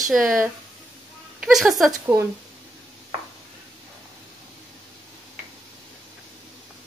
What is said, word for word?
كيفاش خاصها تكون.